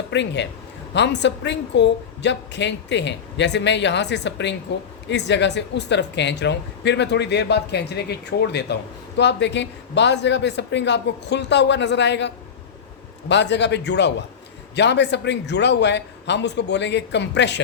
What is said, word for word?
Spring है। हम spring को जब खींचते हैं, जैसे मैं यहाँ से स्प्रिंग को इस जगह से उस तरफ खींच रहा हूँ, फिर मैं थोड़ी देर बाद खींचने के छोड़ देता हूँ, तो आप देखें बाज़ जगह पे स्प्रिंग आपको खुलता हुआ नज़र आएगा, बाज़ जगह पे जुड़ा हुआ। जहाँ पे स्प्रिंग जुड़ा हुआ है हम उसको बोलेंगे कंप्रेशन।